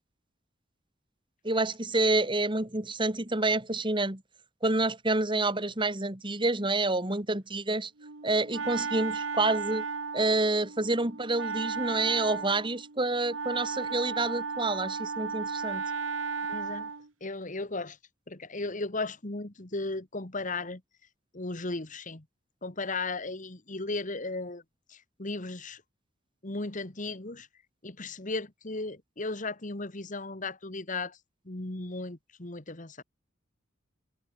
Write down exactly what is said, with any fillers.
Eu acho que isso é, é muito interessante e também é fascinante quando nós pegamos em obras mais antigas, não é? Ou muito antigas, uh, e conseguimos quase uh, fazer um paralelismo, não é? Ou vários com a, com a nossa realidade atual. Acho isso muito interessante. Exato. Eu, eu gosto. Eu, eu gosto muito de comparar os livros, sim. Comparar e, e ler uh, livros muito antigos e perceber que eles já tinham uma visão da atualidade muito, muito avançada.